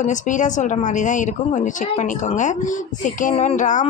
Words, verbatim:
கொஞ்சம் ஸ்பீடாக சொல்கிற மாதிரி தான் இருக்கும், கொஞ்சம் செக் பண்ணிக்கோங்க. Second one Ram